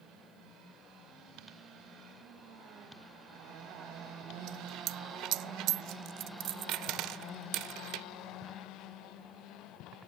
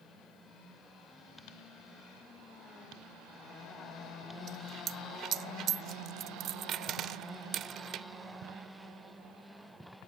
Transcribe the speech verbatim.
(no speech)